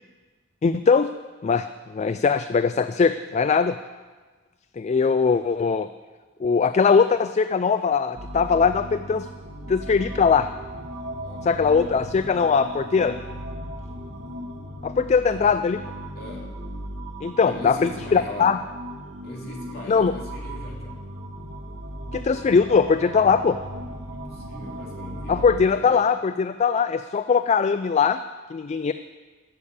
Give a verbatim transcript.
Então, mas, mas você acha que vai gastar com cerca? Não é nada. Eu, eu, aquela outra cerca nova que estava lá, dá para trans, transferir para lá. Sabe aquela outra? A cerca não, a porteira? A porteira da entrada dali. Então, não dá para ele tirar lá. Não existe mais. Não, não. Que transferiu, a porteira tá lá, pô. A porteira tá lá, a porteira tá lá. É só colocar arame lá, que ninguém entra.